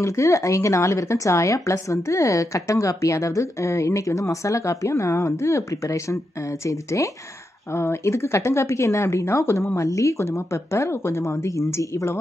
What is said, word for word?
உங்களுக்கு எங்கள் நாலு பேருக்கும் சாயா ப்ளஸ் வந்து கட்டங்காப்பி, அதாவது இன்றைக்கி வந்து மசாலா காப்பியும் நான் வந்து ப்ரிப்பரேஷன் செய்துட்டேன். இதுக்கு கட்டங்காப்பிக்கு என்ன அப்படின்னா கொஞ்சமாக மல்லி, கொஞ்சமாக பெப்பர், கொஞ்சமாக வந்து இஞ்சி, இவ்வளோ